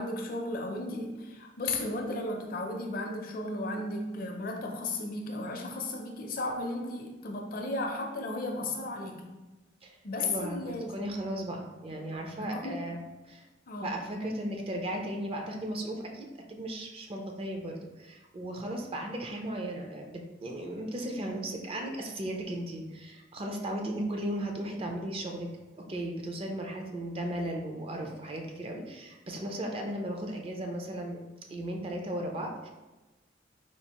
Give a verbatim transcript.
عندك شغل او انت، بصي هو انت لما بتتعودي يبقى عندك شغل وعندك مرتب خاص بيكي او عيشه خاصه بيكي، صعب ان انت تبطليها حتى لو هي مأثره عليكي. بس ايوه ال- بتكوني خلاص بقى يعني عارفه اه آه، بقى اه فكره انك ترجعي تاني بقى تاخدي مصروف اكيد اكيد مش مش منطقيه برضه. وخلاص بقى عندك حياه معينه بت يعني بتصرفي على نفسك، عندك اساسياتك انت. خلاص اتعودتي انك كل يوم هتروحي تعملي شغلك، اوكي بتوصلي لمرحله ان ده ملل وقرف وحاجات كتير قوي. بس في نفس الوقت انا لما باخد اجازه مثلا يومين ثلاثه ورا بعض